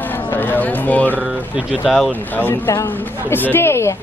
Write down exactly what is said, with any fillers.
Saya umur tujuh tahun. Tahun. tujuh tahun. S D ya?